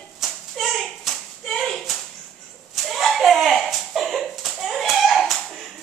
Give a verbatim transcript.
Daddy! Daddy! Daddy!